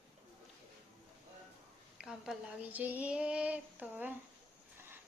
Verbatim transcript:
કામ પર લાગી જઈએ તો હવે